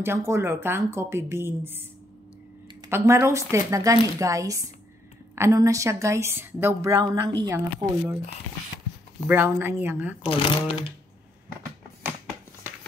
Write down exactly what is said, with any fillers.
Diyang color kang coffee beans. Pag ma-roasted na gani guys, ano na siya guys? Daw brown ang iyang color. Brown ang iyang color.